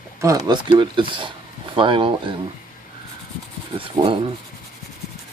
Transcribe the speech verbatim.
But let's give it its final, and this one